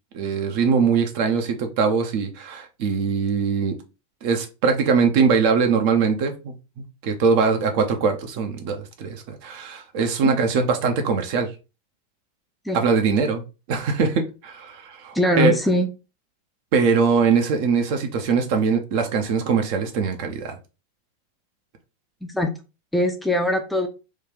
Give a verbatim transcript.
eh, ritmo muy extraño, siete octavos y, y es prácticamente inbailable normalmente, que todo va a cuatro cuartos, un, dos, tres. Es una canción bastante comercial, Sí, habla de dinero. claro, Eh, sí. pero en ese- en esas situaciones también las canciones comerciales tenían calidad. Exacto. Es que ahora todo